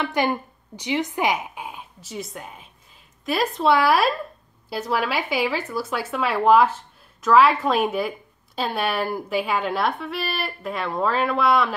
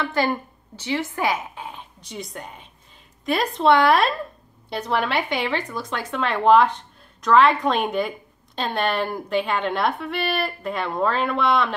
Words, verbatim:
something juicy, juicy. This one is one of my favorites. It looks like somebody washed, dry cleaned it, and then they had enough of it. They hadn't worn it in a while. I'm not